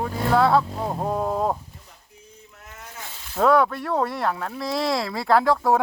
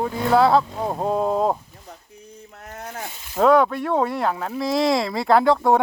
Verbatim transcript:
ดีแล้วครับโอ้โหยังบักกีมานะเออไปยู่อย่างนั้นนี่มีการยกตัว